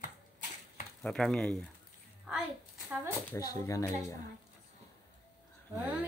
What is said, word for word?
Vai pra mim aí. Ai, tá vendo? Deixa chegando aí, ó.